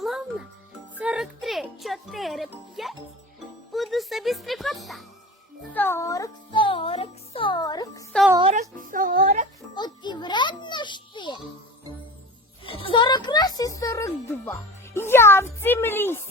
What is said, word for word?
головна, сорок три, чотири, п'ять, буду собі стрикотати. Сорок, сорок, сорок, сорок, сорок, от і вредна ж ти. Сорок раз і сорок два. Я в цім лісі